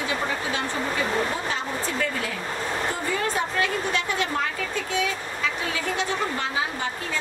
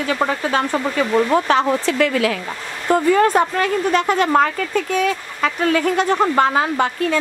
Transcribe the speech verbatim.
যে প্রোডাক্টের দাম সম্পর্কে বলবো তা হচ্ছে বেবি লেহেঙ্গা। তো ভিউয়ার্স আপনারা কিন্তু দেখা যায় মার্কেট থেকে একটা লেহেঙ্গা যখন বানান বা কিনেন